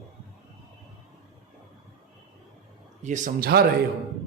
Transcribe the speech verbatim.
ये समझा रहे हो